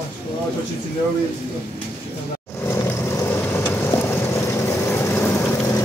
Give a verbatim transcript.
Oh, c'ho Cicinelli.